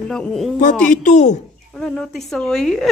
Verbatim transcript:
Pati ito. Wala, notice ako eh.